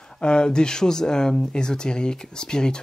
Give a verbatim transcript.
euh, des choses euh, ésotériques, spirituelles.